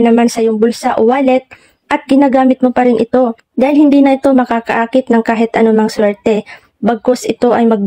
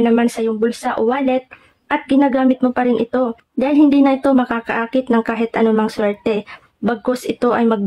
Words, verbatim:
naman sa iyong bulsa o wallet at ginagamit mo pa rin ito dahil hindi na ito makakaakit ng kahit anumang swerte. Bagkus ito ay mag